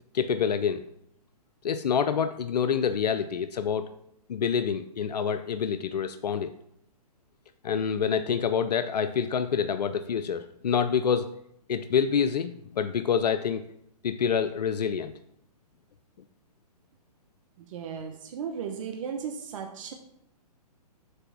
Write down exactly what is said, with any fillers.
capable again. So it's not about ignoring the reality, it's about believing in our ability to respond it. And when I think about that, I feel confident about the future. Not because it will be easy, but because I think people are resilient. Yes, you know, resilience is such